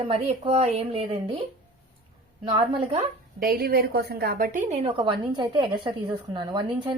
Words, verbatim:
మరి ఎక్కువ ఏం లేదండి, నార్మల్ గా డైలీ వేర్ కోసం కాబట్టి నేను ఒక వన్ ఇంచ్ అయితే ఎగస్ట్రా తీసేసుకున్నాను. One inch